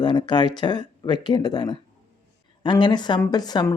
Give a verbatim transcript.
കാഴ്ച വെക്കേണ്ടതാണ്. അങ്ങനെ സമ്പൽ സമൃദ്ധി